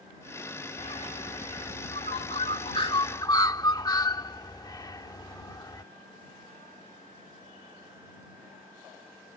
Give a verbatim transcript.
(no speech)